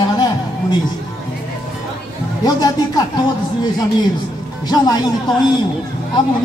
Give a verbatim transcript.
né, Muniz? Eu dedico a todos, meus amigos. Janaíne, Toinho, a Muniz.